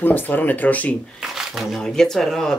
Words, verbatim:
puno stvarno ne trošim. Onaj, djeca rade.